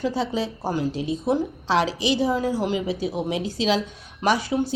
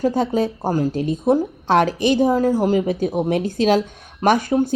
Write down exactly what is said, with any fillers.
থাকলে কমেন্টে লিখুন। আর এই ধরনের হোমিওপ্যাথি ও মেডিসিনাল মাশরুম